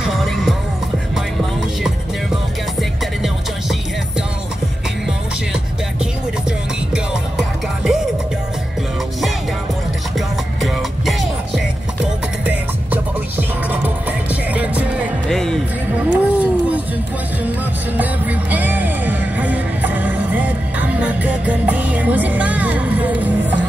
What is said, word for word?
멋있다.